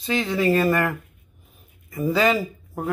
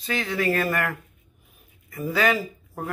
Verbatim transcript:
seasoning in there. And then we're going